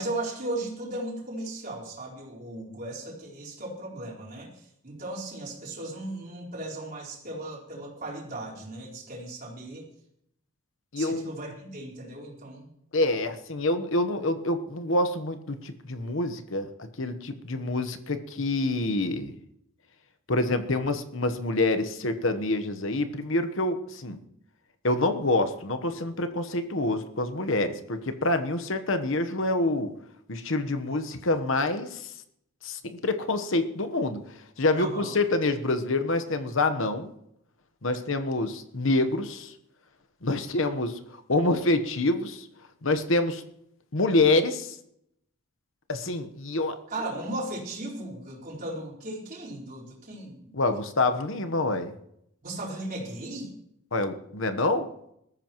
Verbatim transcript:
eu acho que hoje tudo é muito comercial, sabe, Hugo? Essa que, esse que é o problema, né? Então, assim, as pessoas não, não prezam mais pela, pela qualidade, né? Eles querem saber e se eu, aquilo vai vender, entendeu? Então... É, assim, eu, eu, não, eu, eu não gosto muito do tipo de música, aquele tipo de música que... Por exemplo, tem umas, umas mulheres sertanejas aí, primeiro que eu, sim, eu não gosto, não estou sendo preconceituoso com as mulheres, porque para mim o sertanejo é o, o estilo de música mais sem preconceito do mundo. Você já viu que o sertanejo brasileiro nós temos anão, nós temos negros, nós temos homoafetivos, nós temos mulheres, assim, e eu... Cara, homoafetivo, contando quem? Quem? Do, do quem? Ué, Gustavo Lima, ué. Gustavo Lima é gay? Ué, não é não?